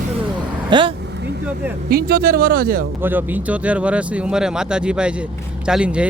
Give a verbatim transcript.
હે પિંચોતેર વર્ષ છે. જો પિંચોતેર વર્ષની ઉંમરે માતાજીભાઈ છે ચાલીને જઈ